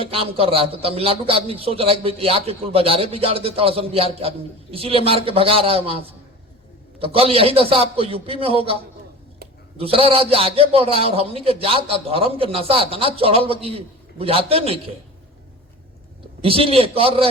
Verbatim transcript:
काम कर रहा है, तो तमिलनाडु का आदमी सोच रहा है कि यहाँ के कुल बाजारे बिगाड़ देता है बिहार के आदमी, इसीलिए मार के भगा रहा है वहां से। तो कल यही दशा आपको यूपी में होगा। दूसरा राज्य आगे बढ़ रहा है और हमनी के जात और धर्म के नशा इतना चढ़ल कि बुझाते नहीं थे, इसीलिए कर रहे